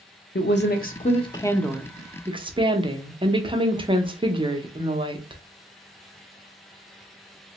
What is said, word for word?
It was an exquisite candour, expanding and becoming transfigured in the light.